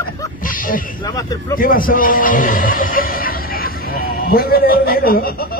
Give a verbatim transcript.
¿Qué pasó? Vuelve a leer, léelo, ¿no?